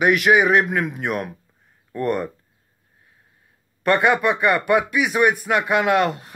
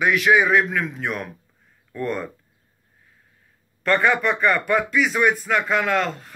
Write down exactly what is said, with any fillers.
Да еще и рыбным днем. Вот. Пока-пока. Подписывайтесь на канал.